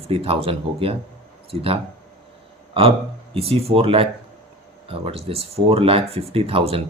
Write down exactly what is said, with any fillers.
Three thousand हो गया सीधा। अब इसी four lakh what is this four lakh fifty thousand